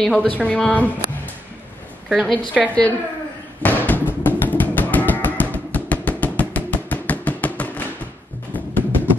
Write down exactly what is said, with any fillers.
Can you hold this for me, Mom? Currently distracted.